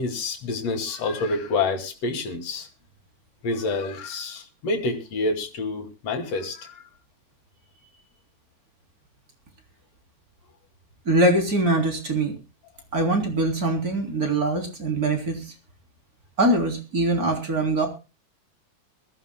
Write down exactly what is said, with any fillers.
His business also requires patience. Results may take years to manifest. Legacy matters to me. I want to build something that lasts and benefits others even after I'm gone.